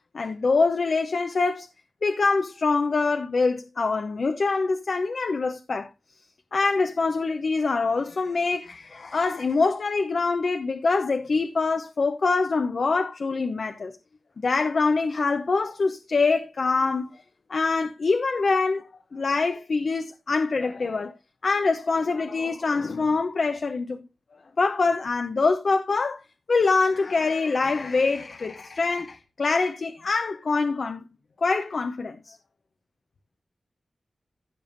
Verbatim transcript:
And those relationships become stronger, builds on mutual understanding and respect. And responsibilities are also make us emotionally grounded because they keep us focused on what truly matters. That grounding helps us to stay calm and even when life feels unpredictable, and responsibilities transform pressure into purpose, and those purpose will learn to carry life weight with strength, clarity and con- con- quiet confidence.